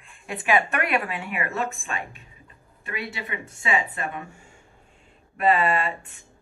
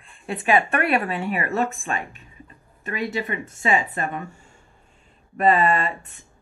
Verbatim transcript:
It's got three of them in here, it looks like. Three different sets of them. But